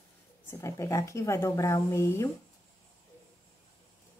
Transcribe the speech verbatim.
Você vai pegar aqui, vai dobrar o meio.